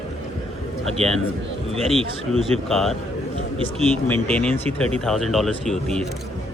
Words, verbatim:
Again very exclusive car. इसकी एक maintenance ही thirty thousand dollars की होती है।